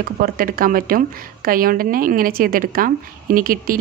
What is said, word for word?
പുറത്തെടുക്കാൻ പറ്റും. കൈ കൊണ്ട് തന്നെ ഇങ്ങനെ ചെയ്തെടുക്കാം. ഇനി കിട്ടി